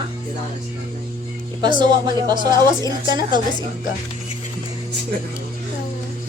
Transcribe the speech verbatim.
Ipasuwa mag ipasuwa. Awas ilka na. Tawgas ilka.